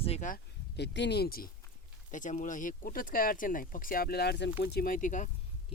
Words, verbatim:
आहे का हे तीन इंची, त्याच्यामुळं हे कुठंच काय अडचण नाही. पक्षी आपल्याला अडचण कोणची माहिती का,